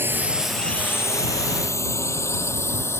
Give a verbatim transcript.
(no speech)